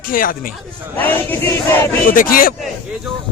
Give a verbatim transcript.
है आदमी नहीं किसी से भी। तो देखिए ये जो